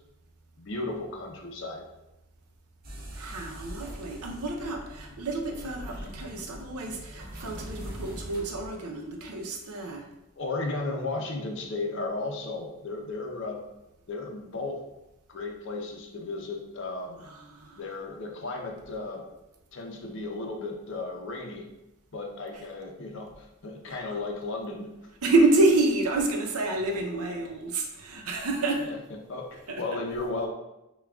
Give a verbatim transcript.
beautiful countryside. How lovely. And what about a little bit further up the coast? I've always felt a bit of a pull towards Oregon and the coast there. Oregon and Washington State are also, they're, they're, uh, they're both great places to visit. Uh, their, their climate uh, tends to be a little bit uh, rainy, but I, uh, you know, kind of like London. Indeed, I was going to say I live in Wales. Okay. Well, then you're well.